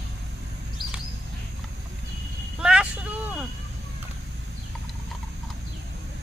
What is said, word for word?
Mushroom.